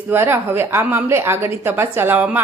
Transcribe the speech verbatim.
દ્વારા હવે આ મામલે આગળની તપાસ ચલાવવામાં